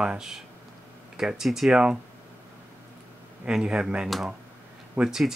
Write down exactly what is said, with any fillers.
Flash. You got T T L and you have manual. With T T L